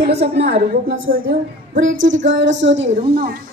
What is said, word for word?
सपनाहरू बोक्न छोडिदियो। बरु एकचोटि गएर सोधि हेरौँ न।